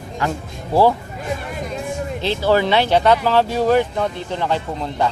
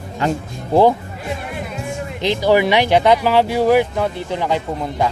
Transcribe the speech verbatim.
Ang, oh, eight or nine. Shout out mga viewers, no? Dito na kayo pumunta.